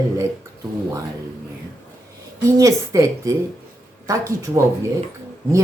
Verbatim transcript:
intelektualnie. I niestety taki człowiek nie